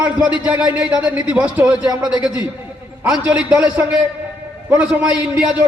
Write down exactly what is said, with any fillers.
মার্ক্সবাদীর জায়গায় নেই, তাদের নীতি ভ্রষ্ট হয়েছে। আমরা দেখেছি আঞ্চলিক দলের সঙ্গে কোনো সময় ইন্ডিয়া জোট